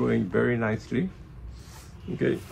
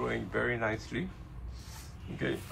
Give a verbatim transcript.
Going very nicely. Okay.